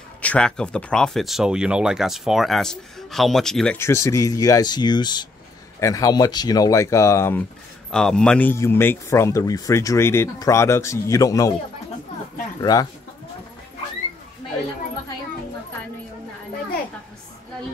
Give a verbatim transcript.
track of the profit. So, you know, like as far as how much electricity you guys use and how much, you know, like um, uh, money you make from the refrigerated products, you don't know. Right?